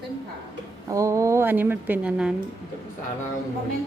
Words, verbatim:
เส้นผ่าโอ้อันนี้มันเป็นอันนั้นภาษาลาวเพราะแม่น